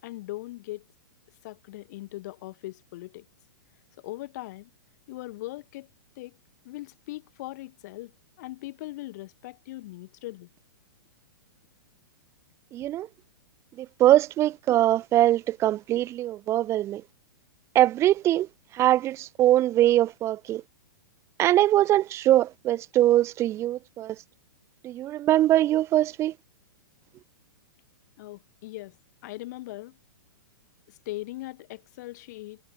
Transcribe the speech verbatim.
and don't get sucked into the office politics. So, over time, your work ethic will speak for itself and people will respect you naturally. You know, the first week uh, felt completely overwhelming. Every team had its own way of working, and I wasn't sure which tools to use first. Do you remember your first week? Oh, yes, I remember staring at Excel sheet